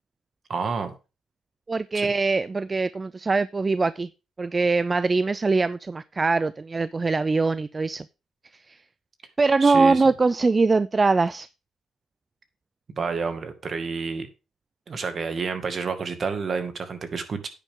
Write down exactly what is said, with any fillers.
Ah, sí. Porque, porque como tú sabes, pues vivo aquí. Porque Madrid me salía mucho más caro, tenía que coger el avión y todo eso. Pero no, Sí, no he sí. conseguido entradas. Vaya, hombre. Pero y... O sea, que allí en Países Bajos y tal hay mucha gente que escucha.